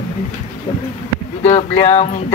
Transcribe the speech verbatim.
Juga beliau